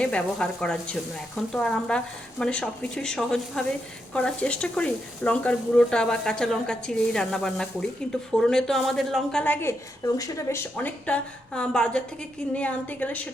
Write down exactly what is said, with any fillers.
ব্যবহার করার জন্য। এখন তো আর আমরা মানে সব কিছুই সহজভাবে করার চেষ্টা করি, লঙ্কার গুঁড়োটা বা কাঁচা লঙ্কা চিড়েই রান্নাবান্না করি, কিন্তু ফোড়নে তো আমাদের লঙ্কা লাগে এবং সেটা বেশ অনেকটা বাজার থেকে কিনে আনতে গেলে